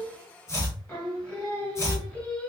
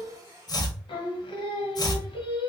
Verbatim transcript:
(no speech)